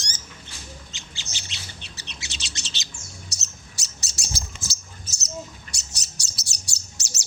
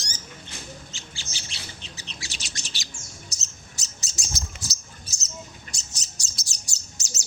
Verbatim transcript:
(no speech)